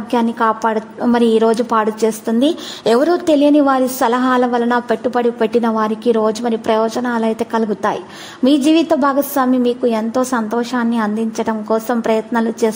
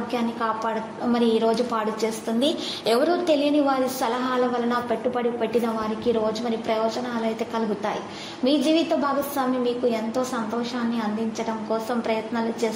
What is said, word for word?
ఆరోగ్యాన్ని కాపాడు మరి ఈ రోజు పాడు చేస్తుంది. ఎవరో తెలియని వారి సలహాల వలన పెట్టుబడి పెట్టిన వారికి ఈ రోజు మరి ప్రయోజనాలు అయితే కలుగుతాయి. మీ జీవిత భాగస్వామి మీకు ఎంతో సంతోషాన్ని అందించడం కోసం ప్రయత్నాలు చేస్తారు.